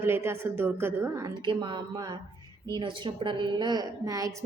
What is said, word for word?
అయితే అసలు దొరకదు. అందుకే మా అమ్మ నేను వచ్చినప్పుడల్లా మ్యాక్సిమం